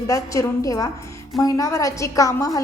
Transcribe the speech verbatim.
एकदा चिरून ठेवा. महिनाभराची कामं